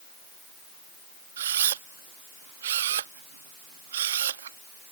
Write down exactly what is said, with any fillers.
(no speech)